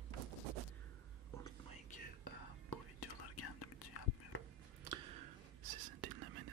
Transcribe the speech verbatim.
Unutmayın ki bu videoları kendim için yapmıyorum. Sizin dinlemeniz